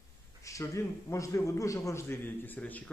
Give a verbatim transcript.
що він, можливо, дуже важливі якісь речі.